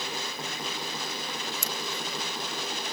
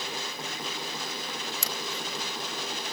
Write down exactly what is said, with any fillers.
(no speech)